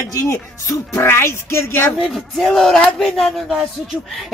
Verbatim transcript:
Surprise कर गया। मैं celor had been nano na suchu